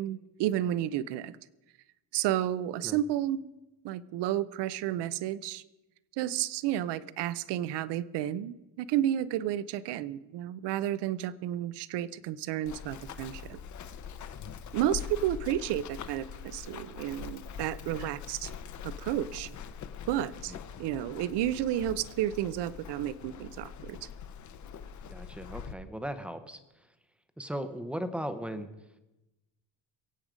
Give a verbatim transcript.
even when you do connect. So a Sure. simple, like low pressure message, just, you know, like asking how they've been, that can be a good way to check in, you know, rather than jumping straight to concerns about the friendship. Most people appreciate that kind of honesty, you know, that relaxed approach. But, you know, it usually helps clear things up without making things awkward. Gotcha. Okay. Well, that helps. So, what about when